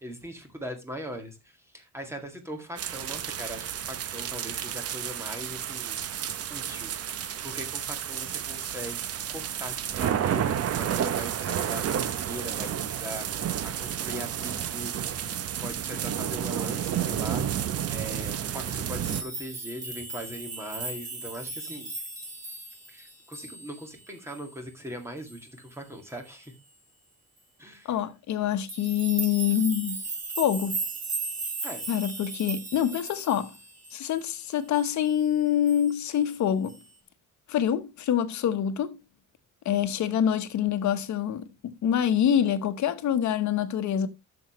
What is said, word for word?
existem dificuldades maiores. Aí você até citou facção. Nossa, cara, facção talvez seja a coisa mais, assim, útil. Porque com facção você consegue cortar de forma vai ajudar a fronteira, vai ajudar a construir a cultura. Pode tentar fazer uma lança, sei lá. É, você pode se proteger de eventuais animais. Então acho que assim, consigo, não consigo pensar numa coisa que seria mais útil do que o facão, sabe? Ó, eu acho que fogo. É. Cara, porque... Não, pensa só. Se você, você tá sem, sem fogo. Frio, frio absoluto. É, chega à noite aquele negócio... Uma ilha, qualquer outro lugar na natureza.